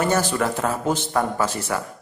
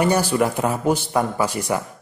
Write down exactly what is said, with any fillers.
Semuanya sudah terhapus tanpa sisa.